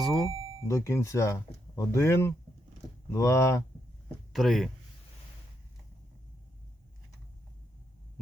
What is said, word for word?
До кінця. Один, два, три.